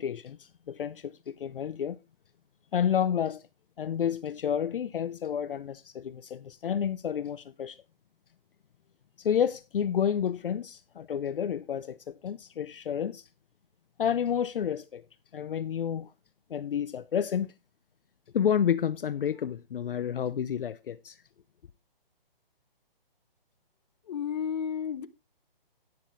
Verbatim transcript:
expectations, the friendships became healthier and long lasting. And this maturity helps avoid unnecessary misunderstandings or emotional pressure. So, yes, keep going, good friends uh, together requires acceptance, reassurance, and emotional respect. And when you when these are present, the bond becomes unbreakable no matter how busy life gets. Mm,